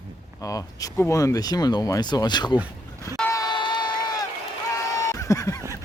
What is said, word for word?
아, 축구 보는데 힘을 너무 많이 써가지고